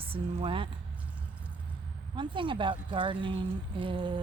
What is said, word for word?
and wet. One thing about gardening is